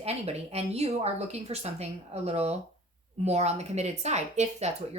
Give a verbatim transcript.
anybody, and you are looking for something a little more on the committed side, if that's what you're